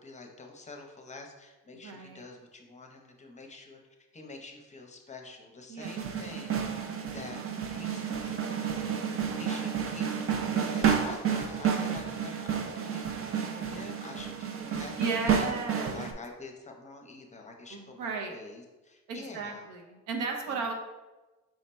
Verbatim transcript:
be like, "Don't settle for less. Make sure he Right. does what you want him to do. Make sure he makes you feel special." The same Yeah. thing that he's doing for me, he should he I should be doing that to him. He shouldn't feel like Yes. I did something wrong either, like, it should R go both right. ways. Yeah. Exactly, and that's what I w